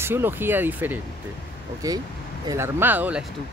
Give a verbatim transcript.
fisiología diferente, ¿ok? El armado, la estructura